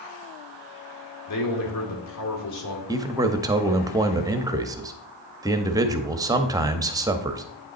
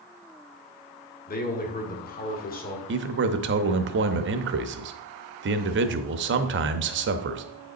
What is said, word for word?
They only heard the powerful song. Even where the total employment increases, the individual sometimes suffers.